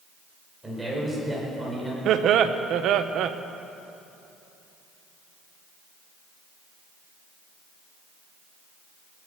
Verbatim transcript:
And there was death, funny enough.